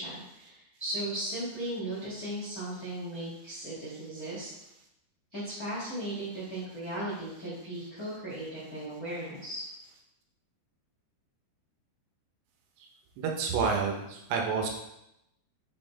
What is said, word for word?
perception. So simply noticing something makes it exist. It's fascinating to think reality could be co-created by awareness. That's wild. I've also